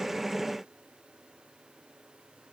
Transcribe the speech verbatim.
(no speech)